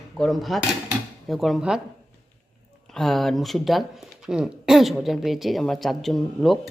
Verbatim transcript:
গরম ভাত গরম ভাত আর মুসুর ডাল সবজন পেয়েছি আমরা চারজন লোক